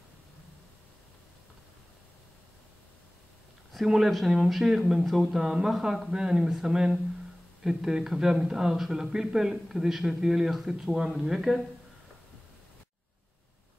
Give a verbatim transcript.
שימו לב שאני ממשיך באמצעות המחק ואני מסמן את קווי המתאר של הפלפל כדי שתהיה לי יחסית צורה מדויקת.